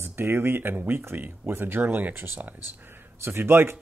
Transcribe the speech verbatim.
daily and weekly with a journaling exercise. So if you'd like,